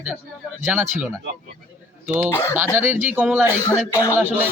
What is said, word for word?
জানা ছিল না। তো বাজারের যে কমলা, এখানের কমলা আসলে